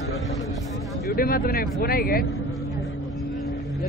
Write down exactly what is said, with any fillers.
duty में तुमने phone आई गए